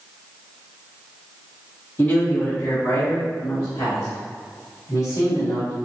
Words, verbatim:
He knew he would appear brighter when it was past, and he seemed to know